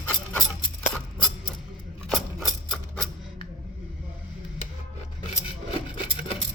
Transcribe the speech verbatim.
(no speech)